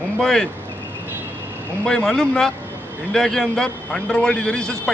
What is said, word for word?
मुंबई मुंबई मालूम ना, इंडिया के अंदर अंडरवर्ल्ड इज वेरी सस्पेक्ट।